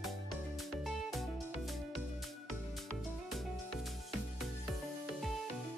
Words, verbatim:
(no speech)